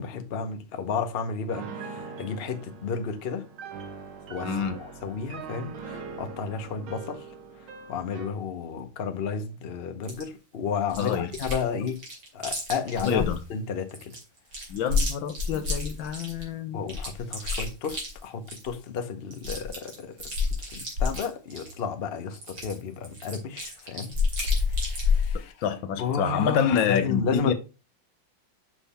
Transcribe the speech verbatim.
بحب اعمل او بعرف اعمل ايه بقى، اجيب حته برجر كده امم واسويها، فاهم، اقطع عليها شويه بصل واعمل له كاراميلايزد برجر واعمل اه عليها بقى ايه، اقلي عليها بيضة. بيضتين تلاته كده، يا نهار ابيض يا جدعان. واقوم حاططها في شويه توست، احط التوست ده في ال في البتاع ده، يطلع بقى يا اسطى كده بيبقى مقرمش، فاهم. تحفه فشخ بصراحه عامه. اوه آه، لازم لازم دي